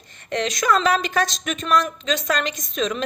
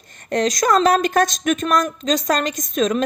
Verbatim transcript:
Şu an ben birkaç doküman göstermek istiyorum.